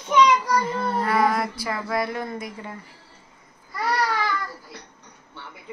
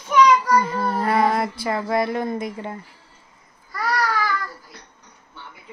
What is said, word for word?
अच्छा बैलून दिख रहा है।